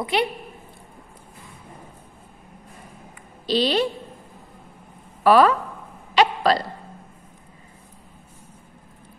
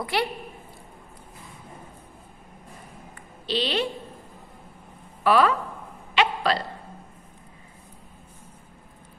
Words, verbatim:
Okay, A, a apple.